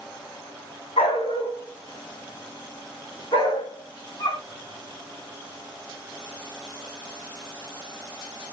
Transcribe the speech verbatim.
(no speech)